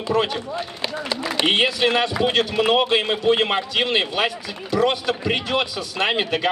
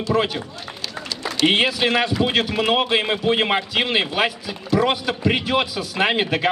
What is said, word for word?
против. И если нас будет много, и мы будем активны, власть просто придется с нами договариваться.